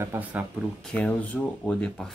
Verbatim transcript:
Vai passar pro Kenzo Eau de Parfum.